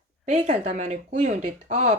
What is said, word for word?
peegeldame nüüd kujundit A